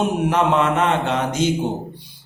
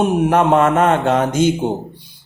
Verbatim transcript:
न माना गांधी को।